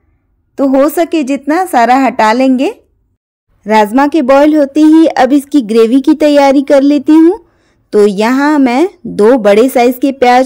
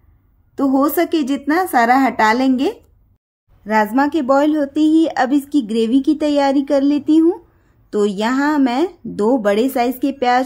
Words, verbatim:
तो हो सके जितना सारा हटा लेंगे। राजमा के बॉईल होते ही अब इसकी ग्रेवी की तैयारी कर लेती हूँ। तो यहाँ मैं दो बड़े साइज के प्याज